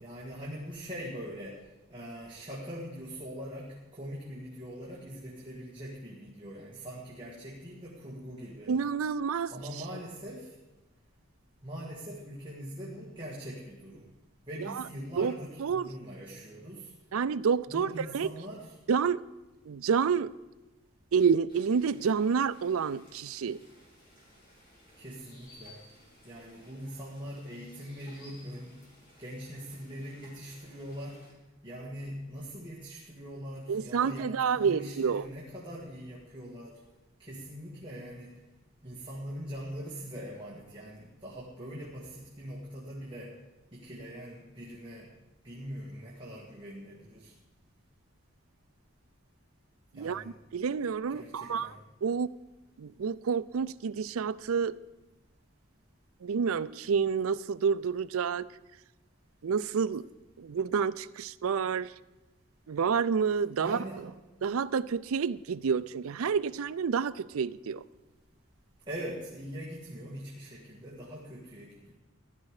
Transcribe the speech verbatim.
Yani hani bu şey böyle şaka videosu olarak, komik bir video olarak izletilebilecek bir video yani. Sanki gerçek değil de kurgu gibi. İnanılmaz. Ama maalesef maalesef ülkemizde bu gerçek bir durum. Ve biz ya, yıllardır bununla yaşıyoruz. Yani doktor bu demek insanlar... can can elin, elinde canlar olan kişi. Kesinlikle. Yani bu insanlar eğitim veriyor, genç nesilleri yetiştiriyorlar. Yani nasıl yetiştiriyorlar? İnsan tedavi ediyor. Ne kadar iyi yapıyorlar? Kesinlikle yani insanların canları size emanet. Yani daha böyle basit bir noktada bile ikileyen birine bilmiyorum ne kadar güvenilebilir. Yani, yani bilemiyorum gerçekten. Ama bu bu korkunç gidişatı bilmiyorum kim nasıl durduracak, nasıl buradan çıkış var, var mı? Daha yani, daha da kötüye gidiyor çünkü her geçen gün daha kötüye gidiyor. Evet, iyiye gitmiyor hiçbir şekilde, daha kötüye gidiyor.